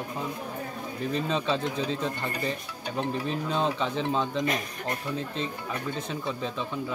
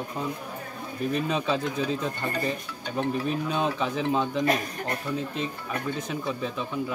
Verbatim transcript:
তখন বিভিন্ন কাজে জড়িত থাকবে এবং বিভিন্ন কাজের মাধ্যমে অর্থনৈতিক আপগ্রেডেশন করবে, তখন